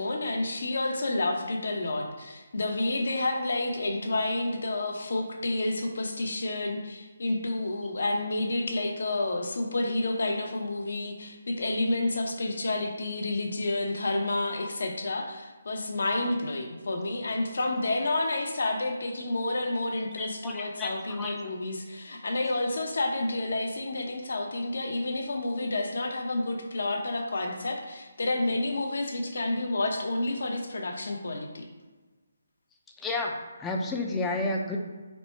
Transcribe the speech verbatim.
and she also loved it a lot. The way they have like entwined the folk tale superstition into and made it like a superhero kind of a movie with elements of spirituality, religion, dharma, et cetera was mind blowing for me. And from then on, I started taking more and more interest towards South Indian movies. And I also started realizing that in South India, even if a movie does not have a good plot or a concept, there are many movies which can be watched only for its production quality. Yeah, absolutely. I agree.